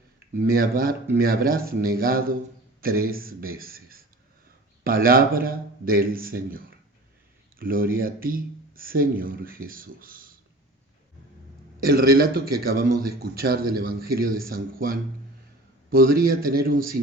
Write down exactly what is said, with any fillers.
me, habrá, me habrás negado tres veces. Palabra del Señor. Gloria a ti, Señor Jesús. El relato que acabamos de escuchar del Evangelio de San Juan podría tener un significado